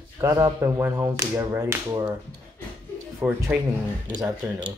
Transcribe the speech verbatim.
got up and went home to get ready for for training this afternoon.